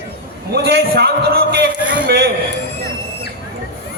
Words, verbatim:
मुझे शांतनु के फिल्म में